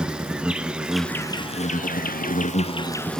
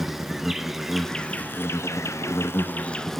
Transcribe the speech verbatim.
(no speech)